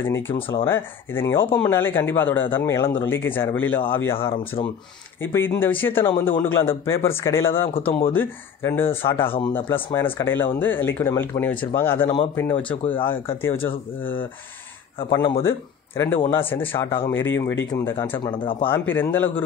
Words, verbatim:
இது நிற்கும்னு சொல்ல வரேன். இதை நீங்கள் ஓப்பன் பண்ணாலே கண்டிப்பாக அதோட தன்மை இழந்துடும், லீக்கேஜ் ஆகிடும், வெளியில் ஆவியாக ஆரம்பிச்சிடும். இப்போ இந்த விஷயத்தை நம்ம வந்து ஒன்றுக்குள்ள அந்த பேப்பர்ஸ் கடையில் தான் குத்தும் போது ரெண்டு ஷார்ட் ஆகும். இந்த ப்ளஸ் மைனஸ் கடையில் வந்து லிக்விடை மெல்ட் பண்ணி வச்சுருப்பாங்க, அதை நம்ம பின்ன வச்சு கத்தியை வச்சு பண்ணும்போது ரெண்டு ஒன்றா சேர்ந்து ஷார்ட் ஆகும், எரியும், வெடிக்கும். இந்த கான்செப்ட் நடந்தது. அப்போ ஆம்பியர் எந்த அளவுக்கு